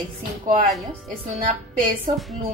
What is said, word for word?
cinco años. Es una peso pluma